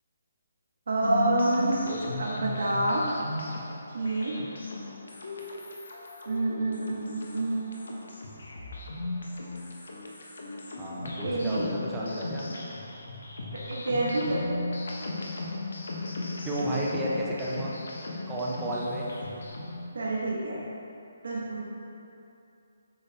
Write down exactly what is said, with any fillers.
अम, आप बताओ कि उम, हाँ पूछ, क्या हो गया, तेरी कुछ आ नहीं रहा क्या? तेरी टेयर क्यों कर रहा है? क्यों भाई, टेयर कैसे करूँगा? कौन कॉल पे? चल ठीक है, चल पूछ।